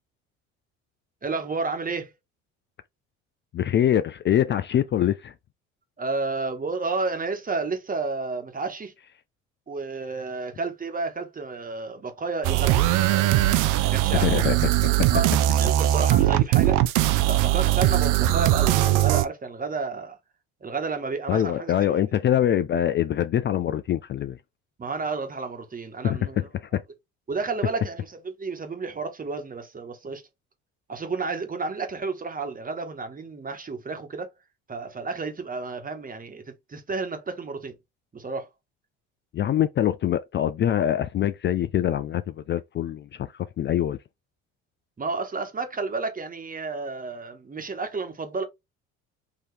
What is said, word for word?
ايه الاخبار؟ عامل ايه؟ بخير، ايه اتعشيت ولا لسه؟ آه بقول اه انا لسه لسه متعشي. واكلت ايه بقى؟ اكلت آه، بقايا الغدا. كانت يعني قلت بصراحه مش هجيب حاجه. ففكرت كلنا بقايا الغدا. الغدا عرفت يعني الغدا. الغدا لما بيبقى مثلا ايوه حاجه زي ايوه، كده. انت كده بيبقى اتغديت على مرتين، خلي بالك. ما هو انا اضغط على مرتين انا من... وده خلي بالك يعني مسبب لي مسبب لي حوارات في الوزن، بس بس قشطه. اصل كنا عايز كنا عاملين اكل حلو بصراحه على الغدا، كنا عاملين محشي وفراخ وكده. ف... فالاكله دي تبقى فاهم يعني تت- تستاهل انك تاكل مرتين بصراحه. يا عم انت لو تم- تقضيها اسماك زي كده، العمليات تبقى زي الفل ومش هتخاف من اي وزن. ما هو اصل اسماك خلي بالك يعني آه، مش الاكله المفضله.